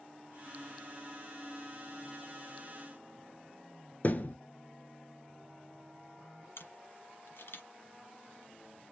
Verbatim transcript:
(no speech)